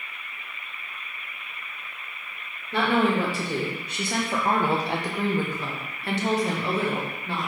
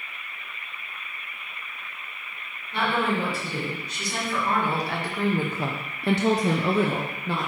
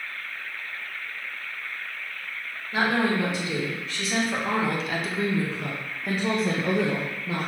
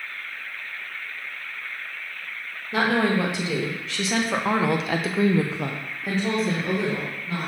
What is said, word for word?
Not knowing what to do, she sent for Arnold at the Greenwood Club and told him a little, not